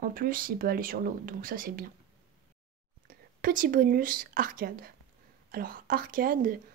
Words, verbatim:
En plus, il peut aller sur l'eau, donc ça c'est bien. Petit bonus, arcade. Alors arcade,